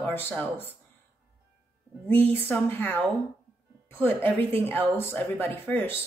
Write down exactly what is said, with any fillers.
ourselves, we somehow put everything else, everybody first.